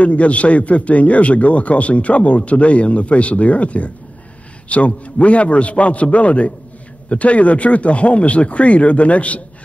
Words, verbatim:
didn't get saved fifteen years ago are causing trouble today in the face of the earth here. So we have a responsibility. To tell you the truth, the home is the creed, or the next